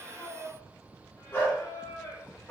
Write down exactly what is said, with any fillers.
(no speech)